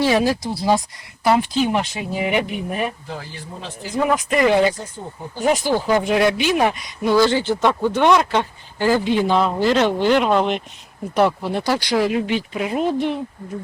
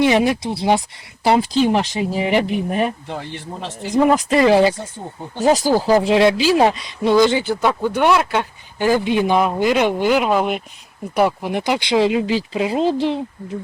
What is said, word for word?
Ні, не тут, у нас там в тій машині рябіна. Да, із монастиря. З монастиря. Засохла. Засохла вже рябіна, ну лежить отак у дверках рябіна, вирвали. Так вони. Так що любіть природу.